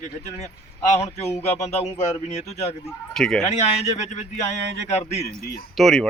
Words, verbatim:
ਖਿੱਚ ਲੈਣੀ ਆ। ਹੁਣ ਚੋਊਗਾ ਬੰਦਾ ਉਹ ਪੈਰ ਵੀ ਨਹੀਂ ਇਹ ਤੋਂ ਚੱਕਦੀ, ਠੀਕ ਹੈ, ਯਾਨੀ ਐਂ ਜੇ ਵਿੱਚ ਵਿੱਚ ਦੀ ਐਂ ਐਂ ਜੇ ਕਰਦੀ ਰਹਿੰਦੀ ਹੈ ਧੋਰੀ।